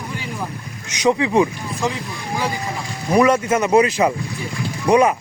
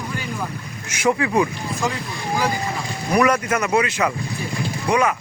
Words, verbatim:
শফিপুর শফিপুর মুলাদি থানা মুলাদি থানা বরিশাল ভোলা।